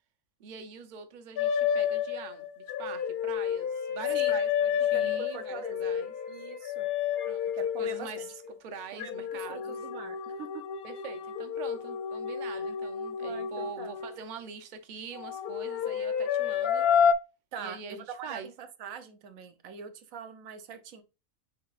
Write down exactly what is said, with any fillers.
E aí os outros a gente pega de ah, um beach park, praias, várias Sim. praias pra gente ir, ir vários lugares. Isso. Pronto. Quero coisas mais culturais, mercados. Do mar. Perfeito. Então pronto, combinado. Então Vai, eu vou, tá. vou fazer uma lista aqui, umas coisas, aí eu até te mando. Tá, e aí a eu vou gente dar uma faz. passagem também. Aí eu te falo mais certinho.